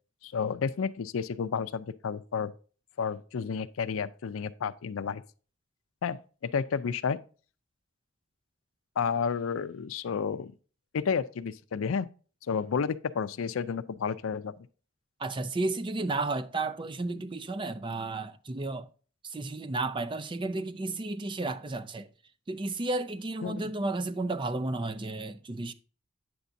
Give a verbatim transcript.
So definitely C S E খুব ভালো subject হবে for for choosing a career, choosing a path in the life. হ্যাঁ, এটা একটা বিষয়। আর সো এটাই আর কি বেসিক্যালি। হ্যাঁ, সো বলে দেখতে পারো সিএসসি এর জন্য খুব ভালো চয়েস হবে। আচ্ছা, সিএসসি যদি না হয় তার পজিশন একটু পিছনে, বা যদি সিএসসি যদি না পায় তাহলে সেক্ষেত্রে কি ইসি ইটি সে রাখতে চাচ্ছে, তো ইসি আর ইটি এর মধ্যে তোমার কাছে কোনটা ভালো মনে হয় যে যদি